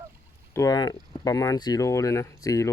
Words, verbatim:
ตัวประมาณสี่โลเลยนะสี่โล